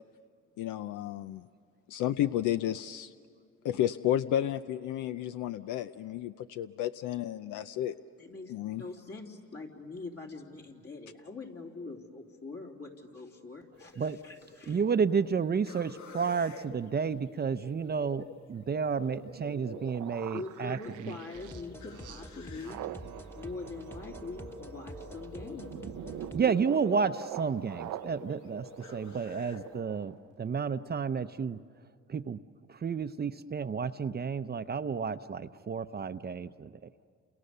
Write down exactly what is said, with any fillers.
you know, um, some people, they just, if you're sports betting, if you, I mean, if you just want to bet, you mean, you put your bets in and that's it. That makes you know no I mean? sense. Like me, if I just went and betted, I wouldn't know who to vote for or what to vote for. But you would have did your research prior to the day, because you know there are ma- changes being made actively. It requires me to possibly, more than likely, watch some games. Yeah, you will watch some games. That, that, that's to say, but as the the amount of time that you people previously spent watching games, like I will watch like four or five games a day.